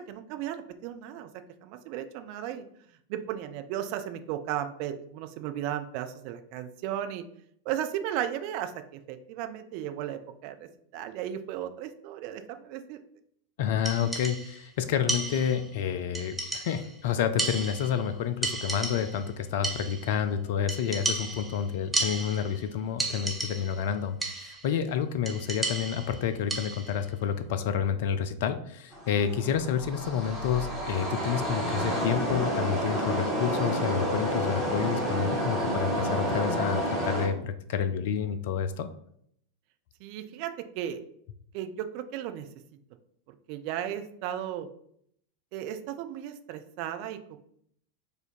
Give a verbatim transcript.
que nunca hubiera repetido nada, o sea, que jamás hubiera hecho nada y me ponía nerviosa, se me equivocaban pe bueno, se me olvidaban pedazos de la canción y, pues, así me la llevé hasta que efectivamente llegó la época de recital y ahí fue otra historia, déjame decirte. Ah, okey. Es que realmente, eh, o sea, te terminaste a lo mejor incluso quemando de tanto que estabas practicando y todo eso, y llegaste a un punto donde el el mismo nerviosismo te te terminó ganando. Oye, algo que me gustaría también, aparte de que ahorita me contaras qué fue lo que pasó realmente en el recital, eh, quisiera saber si en estos momentos, eh, tú tienes como que ese tiempo, también tienes los recursos, a lo mejor incluso el apoyo disponible como que para empezar otra vez a tratar de practicar el violín y todo esto. Sí, fíjate que que yo creo que lo necesito, porque ya he estado he he estado muy estresada y co